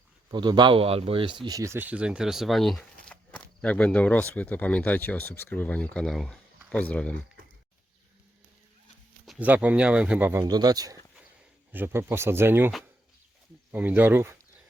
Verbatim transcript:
podobało, albo jest, jeśli jesteście zainteresowani, jak będą rosły, to pamiętajcie o subskrybowaniu kanału. Pozdrawiam. Zapomniałem chyba Wam dodać, że po posadzeniu pomidorów